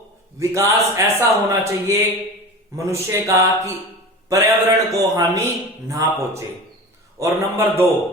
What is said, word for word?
विकास ऐसा होना चाहिए मनुष्य का कि पर्यावरण को हानि ना पहुंचे। और नंबर दो,